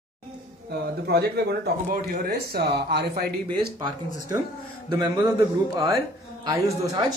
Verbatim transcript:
Uh, the project we're going to talk about here is uh, R F I D based parking system. The members of the group are Ayush Dosaj,